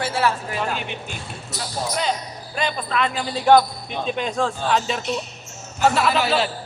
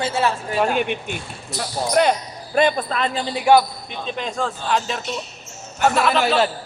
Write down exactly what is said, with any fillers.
Ka lang, oh, sige, fifty. Pre, pre, pastahan kami ni Gab, fifty pesos, under two. Pag nakatatlo,